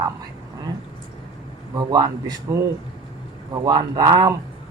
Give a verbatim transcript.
राम है, भगवान विष्णु, भगवान राम